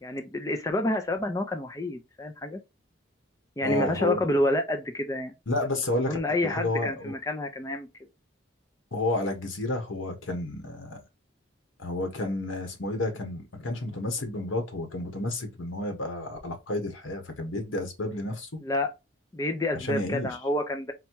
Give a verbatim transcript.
يعني ب- سببها سببها ان هو كان وحيد، فاهم حاجه؟ يعني اه ملهاش علاقه هو. بالولاء قد كده يعني. لا بس اقول لك على اظن اي حاجه، حد كان في هو مكانها كان هيعمل كده. وهو على الجزيره، هو كان هو كان اسمه ايه ده، كان ما كانش متمسك بمراته، هو كان متمسك بان هو يبقى على قيد الحياه، فكان بيدي اسباب لنفسه لا، بيدي عشان اسباب جدع، يعيش. هو كان